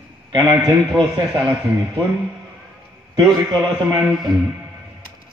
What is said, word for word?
Kalajeng proses salajengipun dur rikala semanten